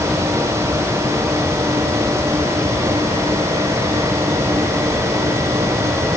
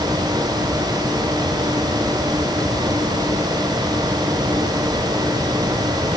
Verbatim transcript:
(no speech)